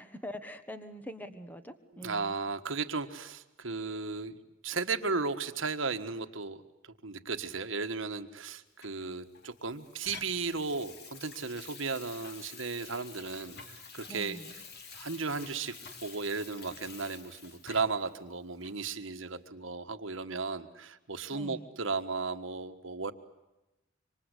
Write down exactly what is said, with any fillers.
라는 생각인 거죠. 음. 아 그게 좀 그 세대별로 혹시 차이가 있는 것도 쪼끔 느껴지세요? 예를 들면은 그 쪼끔 티비로 콘텐츠를 소비하던 시대의 사람들은 그렇게 네. 한 주 한 주씩 보고 예를 들면 막 옛날에 무슨 뭐 드라마 같은 거 뭐 미니 시리즈 같은 거 하고 이러면 뭐 수목 네. 드라마 뭐 뭐 월